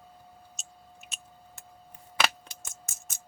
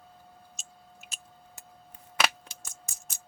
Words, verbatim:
(no speech)